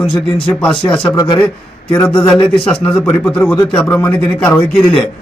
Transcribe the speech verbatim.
दोनशे तीनशे पाचशे अशा प्रकारे ते रद्द झाले. ते शासनाचं परिपत्रक होतं त्याप्रमाणे त्यांनी कारवाई केलेली आहे.